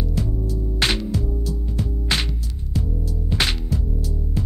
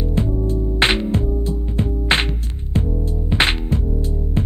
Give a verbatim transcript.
(no speech)